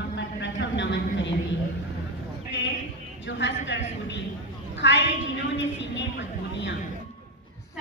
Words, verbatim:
प्रथम नमन करेंगे। जो हंसकर सूटी खाए जिन्होंने सीने पर दुनिया।